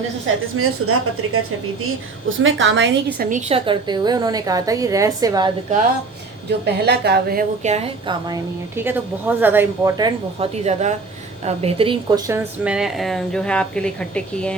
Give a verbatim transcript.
उन्नीस सौ सैंतीस में जो सुधा पत्रिका छपी थी उसमें कामायनी की समीक्षा करते हुए उन्होंने कहा था कि रहस्यवाद का जो पहला काव्य है वो क्या है, कामायनी है। ठीक है, तो बहुत ज़्यादा इम्पोर्टेंट, बहुत ही ज़्यादा बेहतरीन क्वेश्चंस मैंने जो है आपके लिए इकट्ठे किए हैं।